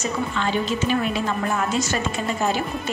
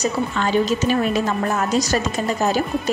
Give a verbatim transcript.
ആരോഗ്യത്തിന് വേണ്ടി നമ്മൾ ആദ്യം ശ്രദ്ധിക്കേണ്ട കാര്യം കുട്ടി